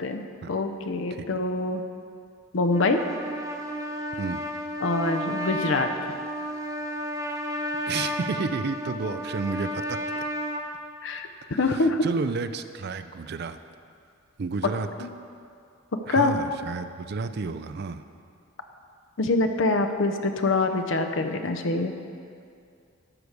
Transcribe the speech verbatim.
Okay, तो मुंबई हुँ। और गुजरात। यही तो दो ऑप्शन मुझे पता थे। चलो लेट्स ट्राई गुजरात। गुजरात। पक- पक्का। हाँ, शायद गुजरात ही होगा, हाँ। मुझे लगता है आपको इस पे थोड़ा और विचार कर लेना चाहिए।